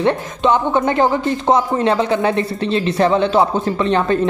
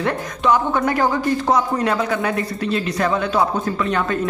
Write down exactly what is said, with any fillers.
तो आपको करना क्या होगा कि इसको आपको इनेबल करना है। देख सकते हैं ये डिसेबल है, तो आपको सिंपल यहाँ पे